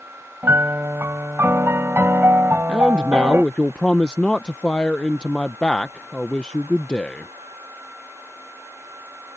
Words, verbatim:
And now, if you'll promise not to fire into my back, I'll wish you good day.